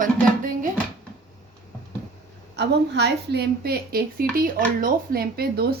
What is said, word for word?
बंद कर देंगे। अब हम हाई फ्लेम पे एक सीटी और लो फ्लेम पे दो